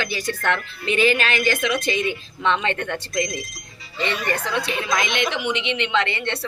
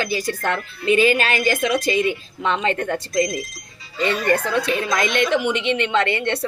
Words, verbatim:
చేసిరు సార్, మీరే న్యాయం చేస్తారో చేయరి. మా అమ్మ అయితే చచ్చిపోయింది, ఏం చేస్తారో చేయరి. మా ఇల్లు అయితే మునిగింది, మరి ఏం చేస్తారో